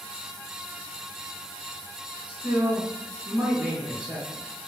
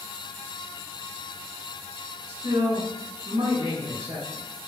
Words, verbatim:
still might make an exception.